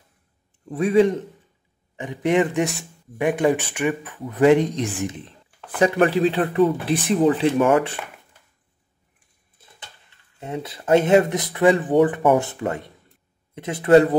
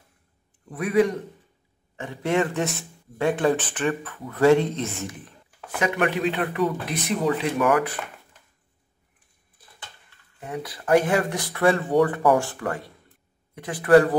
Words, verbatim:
We will repair this backlight strip very easily. Set multimeter to D C voltage mode, and I have this twelve volt power supply. It is twelve volt.